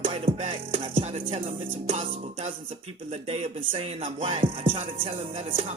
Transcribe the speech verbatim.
write them back, and I try to tell them it's impossible. Thousands of people a day have been saying I'm whack. I try to tell them that it's complicated.